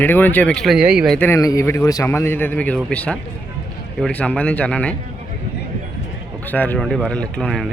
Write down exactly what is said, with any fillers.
వీటి గురించి ఎక్స్ప్లెయిన్ చేయాలి. ఇవైతే నేను వీటి గురించి సంబంధించి అయితే మీకు చూపిస్తాను. వీటికి సంబంధించి అన్ననే ఒకసారి చూడండి బర్రెలు ఎట్లా ఉన్నాయండి.